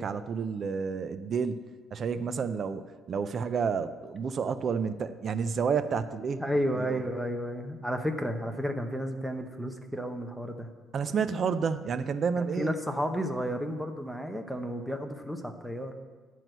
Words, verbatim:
على طول ال- الديل، اشيك مثلا لو لو في حاجه بوصه اطول من تا... يعني الزوايا بتاعت الايه. ايوه ايوه ايوه ايوه، على فكره على فكره كان في ناس بتعمل فلوس كتير قوي من الحوار ده. انا سمعت الحوار ده، يعني كان دايما كان في ناس ايه. صحابي صغيرين برضو معايا كانوا بياخدوا فلوس على الطياره.